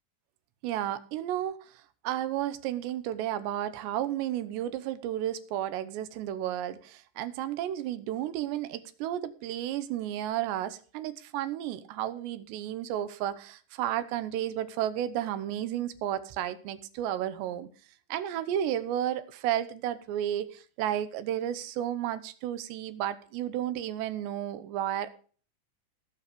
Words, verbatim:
Yeah, you know, I was thinking today about how many beautiful tourist spots exist in the world, and sometimes we don't even explore the place near us. And it's funny how we dreams of uh, far countries but forget the amazing spots right next to our home. And have you ever felt that way? Like there is so much to see, but you don't even know where